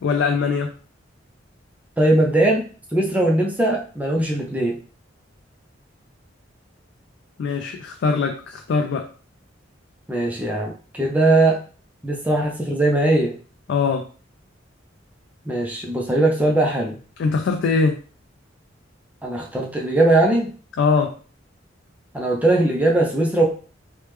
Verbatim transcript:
ولا المانيا؟ طيب مبدئيا سويسرا والنمسا ما لهمش الاثنين. ماشي اختار لك، اختار بقى. ماشي يا عم كده، لسه واحد صفر زي ما هي. اه. ماشي بص هجيب لك سؤال بقى حلو. انت اخترت ايه؟ انا اخترت الاجابه يعني. اه. انا قلت لك الاجابه سويسرا